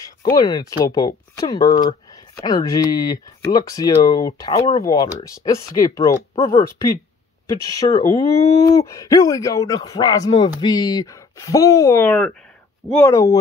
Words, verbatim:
Galarian Slowpoke, Timber, Energy, Luxio, Tower of Waters, Escape Rope, Reverse P Picture. Ooh, here we go, Necrozma V four. What a